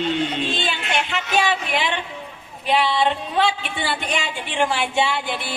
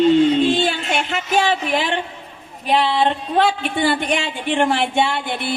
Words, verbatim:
yang sehat ya, biar biar kuat gitu nanti ya, jadi remaja, jadi